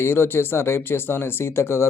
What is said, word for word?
ఈరోజు చేస్తా రేపు చేస్తా అనే సీతక్క గారు